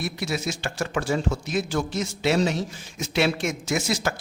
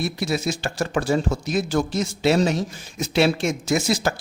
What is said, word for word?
leaf की जैसी structure present होती है, जो कि स्टेम नहीं, स्टेम के जैसी स्ट्रक्चर